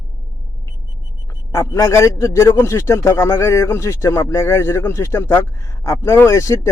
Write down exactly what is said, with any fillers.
আপনার গাড়ির তো যেরকম সিস্টেম থাক, আমার গাড়ির এরকম সিস্টেম, আপনার গাড়ির যেরকম সিস্টেম থাক, আপনারও এসির